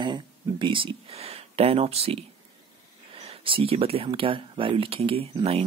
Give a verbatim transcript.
है B C. tan of सी, सी के बदले हम क्या वैल्यू लिखेंगे नाइन